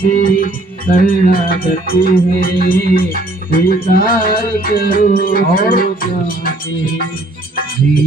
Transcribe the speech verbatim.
करना करती है स्वीकार करो और जाने